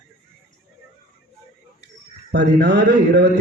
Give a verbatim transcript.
பதினாறு இருபத்தி